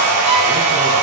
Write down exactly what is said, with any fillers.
Muito bem.